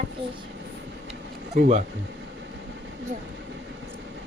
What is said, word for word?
બાકી શું બાકી જો